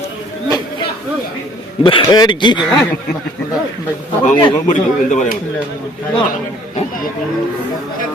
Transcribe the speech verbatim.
എന്താ പറയാ